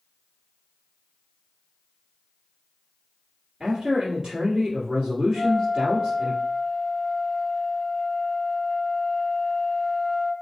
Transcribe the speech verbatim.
After an eternity of resolutions, doubts, and